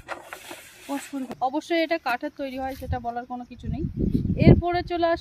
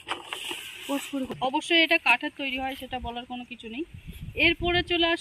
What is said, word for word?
অবশ্যই এটা কাঠের তৈরি হয়, সেটা বলার কোনো কিছু নেই। এরপরে চলে আস